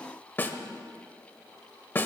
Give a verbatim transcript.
(no speech)